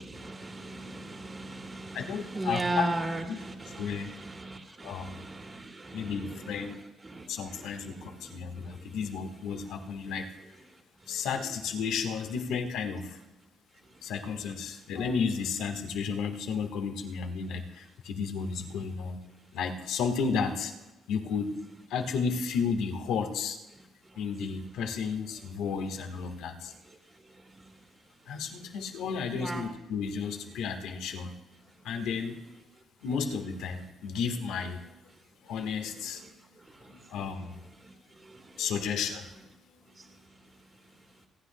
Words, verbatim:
I don't have Yeah. activities where um, maybe a friend, some friends will come to me and be like, okay, this is what was happening. Like sad situations, different kind of circumstances. Let let me use this sad situation where someone coming to me and being like, okay, this is what is going on. Like something that you could actually feel the hurt in the person's voice and all of that. And sometimes all I just need Wow. to do is just to pay attention and then most of the time give my honest um, suggestion.